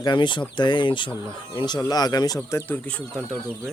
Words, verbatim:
আগামী সপ্তাহে ইনশাল্লাহ ইনশাল্লাহ আগামী সপ্তাহে তুর্কি সুলতানটাও ঢুকবে।